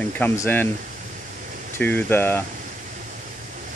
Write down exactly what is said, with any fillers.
and comes in to the